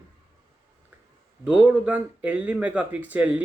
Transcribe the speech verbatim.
Doğrudan elli megapiksel